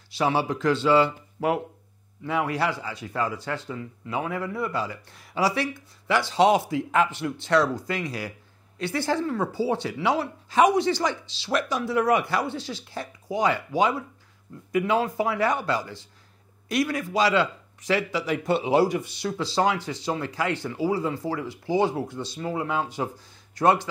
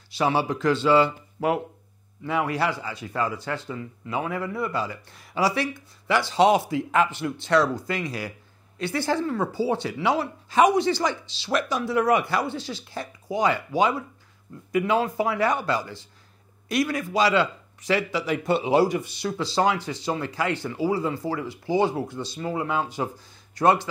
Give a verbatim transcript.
summer because, uh, well, now he has actually failed a test and no one ever knew about it. And I think that's half the absolute terrible thing here, is this hasn't been reported. No one, how was this like swept under the rug? How was this just kept quiet? Why would, did no one find out about this? Even if WADA said that they put loads of super scientists on the case and all of them thought it was plausible because of the small amounts of drugs that